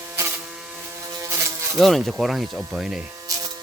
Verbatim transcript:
이거는 이제 고랑이 좀 보이네.